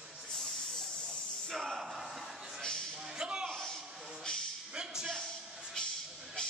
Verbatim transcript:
Come on! Big chest!